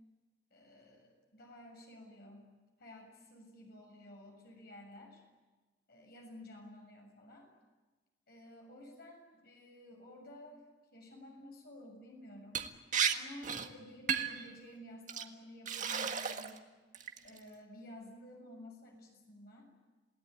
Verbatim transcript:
e, daha şey oluyor. Hayatsız gibi oluyor o tür yerler. E, yazın canlanıyor falan. E, o yüzden e, orada yaşamak nasıl olur bilmiyorum. Ama gelip gidebileceğim yaz tatili yapabileceğim e, bir yazlığım olması açısından